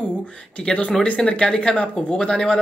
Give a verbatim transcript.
ठीक है, तो उस नोटिस के अंदर क्या लिखा है मैं आपको वो बताने वाला